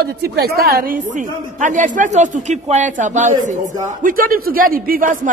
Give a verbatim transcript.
The T-Prex and Rinsi, and they expect us to keep quiet about it. We told him to get the beavers.